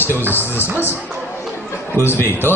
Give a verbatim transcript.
Te uzasınız? Uzbek.